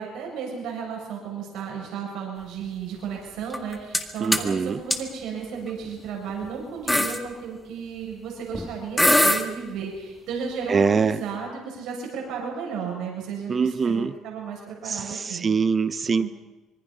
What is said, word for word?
até mesmo da relação, como está, a gente estava falando de, de conexão, né? Então, a conexão que você tinha nesse ambiente de trabalho não condizia com aquilo que você gostaria de viver. Então, já gerou um É. aprendizado e você já se preparou melhor, né? Você já se percebeu que Uhum. estava mais preparado aqui. Sim, sim.